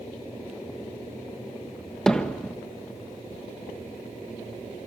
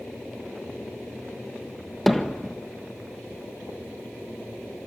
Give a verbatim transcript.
(no speech)